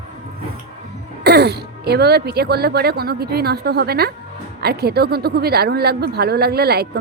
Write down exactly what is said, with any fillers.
এভাবে পিঠে করলে পরে কোনো কিছুই নষ্ট হবে না, আর খেতেও কিন্তু খুবই দারুণ লাগবে। ভালো লাগলে লাইক